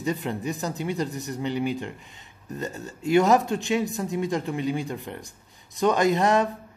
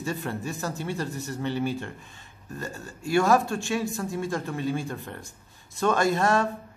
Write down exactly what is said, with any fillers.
different. This centimeter, this is millimeter. You have to change centimeter to millimeter first. So I have